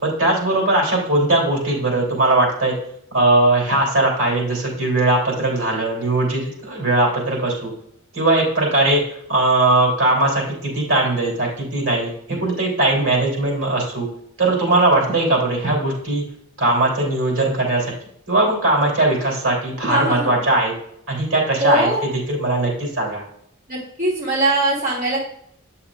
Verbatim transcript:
पण त्याचबरोबर अशा कोणत्या गोष्टीत बरं तुम्हाला वाटतंय अ, ह्या असायला पाहिजे जसं की वेळापत्रक झालं, नियोजित वेळापत्रक असू किंवा एक प्रकारे अ, कामासाठी किती टाईम द्यायचा, किती नाही, हे कुठेतरी टाईम मॅनेजमेंट असू. तर तुम्हाला वाटतंय का बरं ह्या गोष्टी कामाचं नियोजन करण्यासाठी किंवा मग कामाच्या विकासासाठी फार हां, हां. महत्त्वाच्या आहेत आणि त्या कशा आहेत हे हो. देखील मला नक्कीच सांगा? नक्कीच मला सांगायला